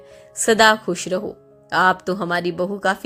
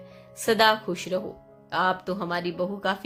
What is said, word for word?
सदा खुश रहो। आप तो हमारी बहू काफी